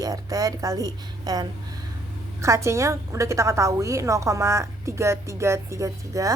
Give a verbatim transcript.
R T dikali N. K C-nya udah kita ketahui nol koma tiga tiga tiga tiga.